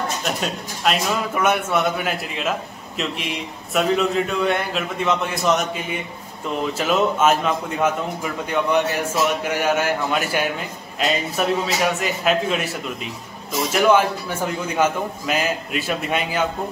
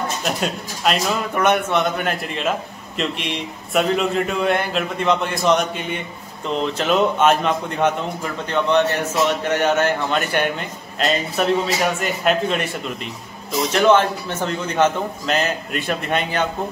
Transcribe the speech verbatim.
I know थोड़ा स्वागत में नेचुरली करा क्योंकि सभी लोग जुटे हुए हैं गणपति बापा के स्वागत के लिए। तो चलो आज मैं आपको दिखाता हूँ गणपति बापा का कैसे स्वागत करा जा रहा है हमारे शहर में। एंड सभी को मेरी तरफ से हैप्पी गणेश चतुर्थी। तो चलो आज मैं सभी को दिखाता हूँ, मैं ऋषभ दिखाएंगे आपको।